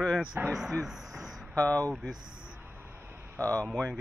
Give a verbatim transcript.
Friends, this is how this uh, Mwenge